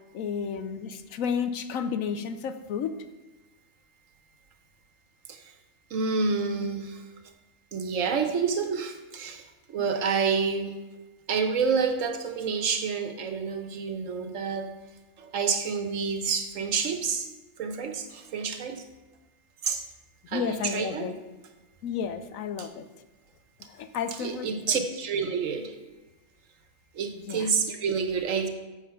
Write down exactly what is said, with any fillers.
um, strange combinations of food? Mm, yeah, I think so. Well, I I really like that combination. I don't know if you know that ice cream with French chips, French fries, French fries. Have Yes, you I tried love it. that? Yes, I love it. Ice cream It, with it tastes French. really good. It Yeah. tastes really good. I